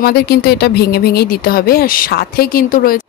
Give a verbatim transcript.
আমাদের কিন্তু এটা ভেঙে ভেঙেই দিতে হবে। আর সাথে কিন্তু রয়েছে